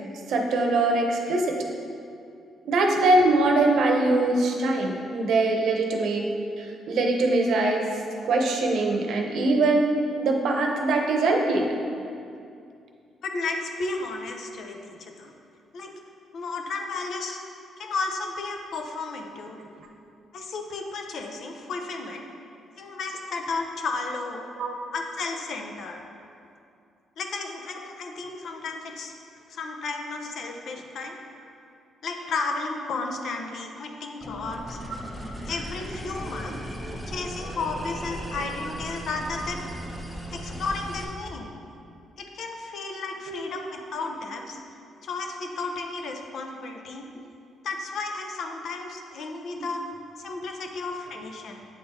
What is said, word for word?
subtle or explicit. That's where modern values shine. Their legitimate, legitimized questioning and even the path that is unclear. But let's be honest with each other. Like, modern values can also be a performative. I see people chasing fulfillment in ways that are shallow or self-centered. Like I, I, I think sometimes it's some type of selfish kind, like traveling constantly, quitting jobs every few months, chasing hobbies and identities rather than exploring their meaning. It can feel like freedom without depth, choice without any responsibility. That's why I sometimes envy the simplicity of tradition.